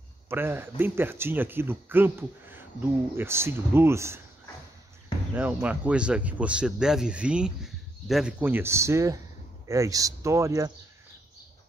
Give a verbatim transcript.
pré, bem pertinho aqui do campo do Hercílio Luz, né? Uma coisa que você deve vir, deve conhecer, é a história